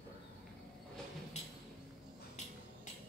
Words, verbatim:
(no speech)